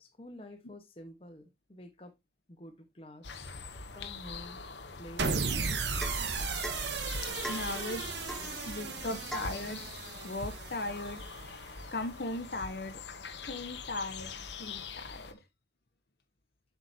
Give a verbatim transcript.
School life was simple. Wake up, go to class, come home, play, eat. Now it's wake up tired, work tired, come home tired, think tired, sleep tired.